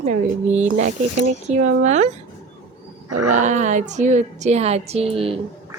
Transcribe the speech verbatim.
না বেবি নাক এখানে কি মামা? বাবা হাঁচি হচ্ছে হাঁচি।